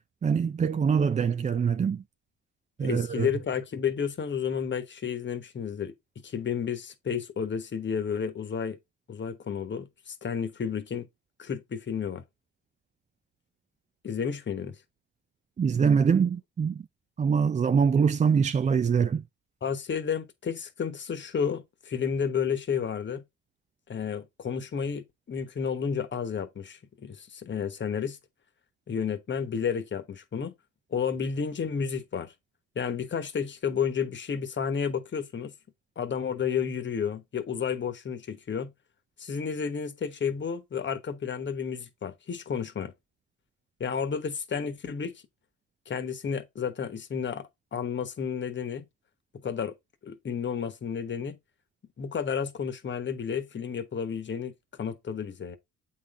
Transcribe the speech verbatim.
Ben pek ona da denk gelmedim. Eskileri ee, takip ediyorsanız o zaman belki şey izlemişsinizdir. iki bin bir Space Odyssey diye böyle uzay uzay konulu Stanley Kubrick'in kült bir filmi var. İzlemiş miydiniz? İzlemedim ama zaman bulursam inşallah izlerim. Tavsiye ederim. Tek sıkıntısı şu, filmde böyle şey vardı. Ee, konuşmayı mümkün olduğunca az yapmış e, senarist, yönetmen bilerek yapmış bunu. Olabildiğince müzik var. Yani birkaç dakika boyunca bir şey bir sahneye bakıyorsunuz. Adam orada ya yürüyor ya uzay boşluğunu çekiyor. Sizin izlediğiniz tek şey bu ve arka planda bir müzik var. Hiç konuşma yok. Yani orada da Stanley Kubrick kendisini zaten ismini anmasının nedeni, bu kadar ünlü olmasının nedeni bu kadar az konuşmayla bile film yapılabileceğini kanıtladı bize.